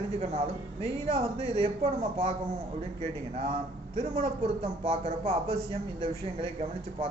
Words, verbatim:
தெரிஞ்சுக்கனாலும் மெயினாக வந்து இதை எப்போ நம்ம பார்க்கணும் அப்படின்னு கேட்டிங்கன்னா திருமண பொருத்தம் பார்க்குறப்ப அவசியம் இந்த விஷயங்களை கவனித்து பார்த்து